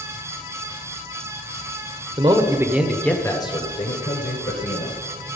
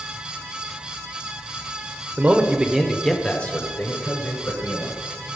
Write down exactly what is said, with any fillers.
The moment you begin to get that sort of thing, it comes in quicker than ever.